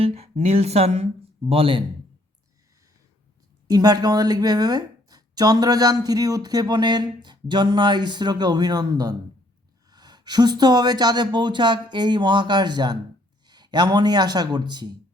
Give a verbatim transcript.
Nielsen বলেন। Invert কমাতে লিখবে এভাবে, চন্দ্রযান থ্রি উৎক্ষেপণের জন্য ইসরোকে অভিনন্দন। সুস্থভাবে চাঁদে পৌঁছাক এই মহাকাশযান, এমনই আশা করছি।